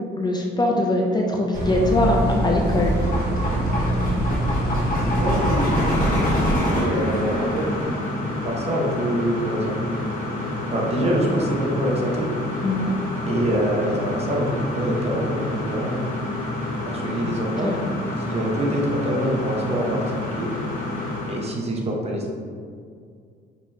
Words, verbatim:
Le sport devrait être obligatoire à l'école. Par ça, on peut. Enfin, déjà, le sport, c'est pas pour la santé. Et euh, par ça, on peut permettre à soigner des enfants qui ont peut-être un talent pour un sport en particulier et s'ils n'explorent pas les